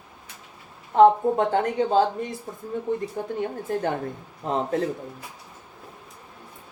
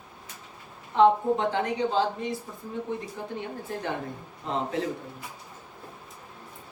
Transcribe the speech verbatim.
आपको बताने के बाद में इस प्रश्न में कोई दिक्कत नहीं है, इसे जाने। हाँ पहले बताइए।